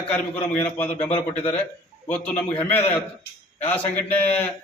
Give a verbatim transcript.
ಕಾರ್ಮಿಕರು ನಮ್ಗೆ ಏನಪ್ಪಾ ಅಂದ್ರೆ ಬೆಂಬಲ ಕೊಟ್ಟಿದ್ದಾರೆ. ಇವತ್ತು ನಮ್ಗೆ ಹೆಮ್ಮೆ ಇದೆ. ಯಾವ ಸಂಘಟನೆ